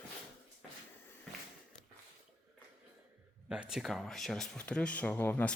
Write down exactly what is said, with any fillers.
Да, цікаво. Ще раз повторюю, що головна